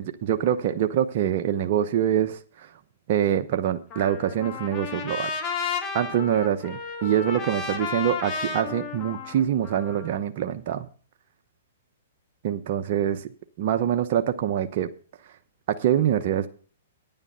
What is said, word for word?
Yo, yo creo que, yo creo que el negocio es, eh, perdón, la educación es un negocio global. Antes no era así. Y eso es lo que me estás diciendo. Aquí hace muchísimos años lo llevan implementado. Entonces, más o menos trata como de que aquí hay universidades